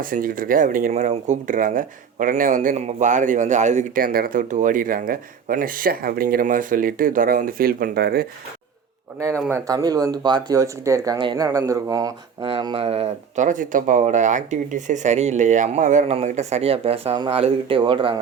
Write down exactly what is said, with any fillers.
செஞ்சுக்கிட்டு இருக்க அப்படிங்கிற மாதிரி அவங்க கூப்பிட்டுறாங்க. உடனே வந்து நம்ம பாரதி வந்து அழுதுகிட்டே அந்த இடத்த விட்டு ஓடிடுறாங்க. உடனே ஷே அப்படிங்கிற மாதிரி சொல்லிவிட்டு துரை வந்து ஃபீல் பண்ணுறாரு. உடனே நம்ம தமிழ் வந்து பார்த்து யோசிச்சுக்கிட்டே இருக்காங்க, என்ன நடந்திருக்கும், நம்ம துரை சித்தப்பாவோட ஆக்டிவிட்டீஸே சரியில்லையே, அம்மா வேறு நம்மக்கிட்ட சரியாக பேசாமல் அழுதுகிட்டே ஓடுறாங்க.